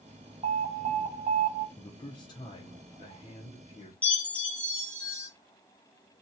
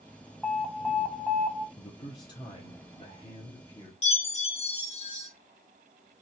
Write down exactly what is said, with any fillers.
The first time the hand appeared.